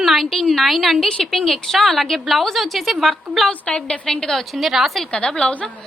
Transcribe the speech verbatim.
Ninety nine అండి, shipping extra. అలాగే blouse వచ్చేసి వర్క్ బ్లౌజ్ టైప్ డిఫరెంట్ గా వచ్చింది, రాసిల్ కదా బ్లౌజ్.